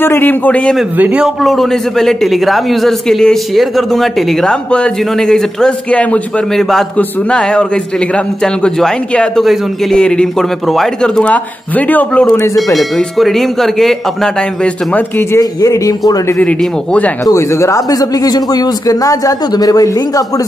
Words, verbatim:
जो redeem code है ये मैं वीडियो अपलोड होने से पहले टेलीग्राम यूजर्स के लिए शेयर कर दूंगा टेलीग्राम पर, जिन्होंने गाइस ट्रस्ट किया है मुझ पर, मेरी बात को सुना है और गाइस टेलीग्राम चैनल को ज्वाइन किया है, तो गाइस उनके लिए रिडीम कोड में प्रोवाइड कर दूंगा वीडियो अपलोड होने से पहले। तो इसको रिडीम करके अपना टाइम वेस्ट मत कीजिए, ये रिडीम कोड ऑलरेडी रिडीम हो जाएगा। तो गाइस अगर आप इस एप्लीकेशन को यूज करना चाहते हो तो मेरे भाई लिंक आपको